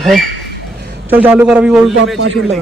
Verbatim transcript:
चल चालू कर अभी वो पाँच मिनट लगे।